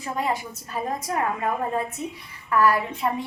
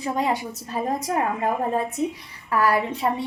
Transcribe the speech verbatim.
সবাই আশা করছি ভালো আছো আর আমরাও ভালো আছি। আর সামনে